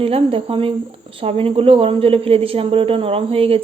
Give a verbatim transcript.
নিলাম। দেখো আমি সয়াবিনগুলো গরম জলে ফেলে দিয়েছিলাম বলে ওটা নরম হয়ে গেছে।